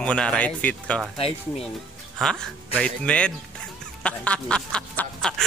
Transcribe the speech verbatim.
Muna right feet ka. Right mid. Ha? Right mid? Right mid.